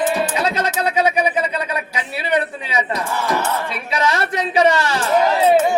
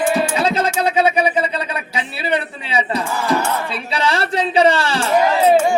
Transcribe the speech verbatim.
కలకల కలకల కలకల కలకల కన్నీరు పెడుతున్నాయట. శంకరా శంకరా